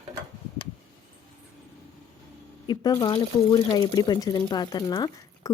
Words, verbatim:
இப்போ வாழைப்பூ ஊறுகாய் எப்படி பண்ணுறதுன்னு பார்த்தோம்னா